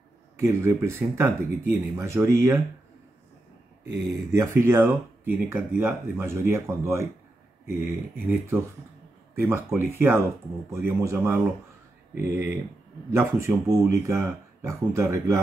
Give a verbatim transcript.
que el representante que tiene mayoría eh, de afiliados tiene cantidad de mayoría cuando hay eh, en estos temas colegiados, como podríamos llamarlo, eh, la función pública, la Junta de Reclamo,